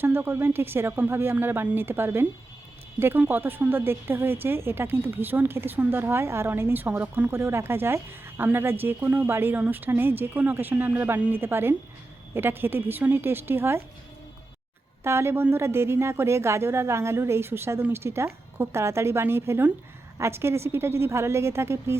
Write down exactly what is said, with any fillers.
পছন্দ করবেন ঠিক সেরকমভাবেই আপনারা বানিয়ে নিতে পারবেন। দেখুন কত সুন্দর দেখতে হয়েছে। এটা কিন্তু ভীষণ খেতে সুন্দর হয় আর অনেকদিন সংরক্ষণ করেও রাখা যায়। আপনারা যে কোনো বাড়ির অনুষ্ঠানে যে কোনো অকেশনে আপনারা বানিয়ে নিতে পারেন। এটা খেতে ভীষণই টেস্টি হয়। তাহলে বন্ধুরা দেরি না করে গাজর আর রাঙালুর এই সুস্বাদু মিষ্টিটা খুব তাড়াতাড়ি বানিয়ে ফেলুন। আজকের রেসিপিটা যদি ভালো লেগে থাকে প্লিজ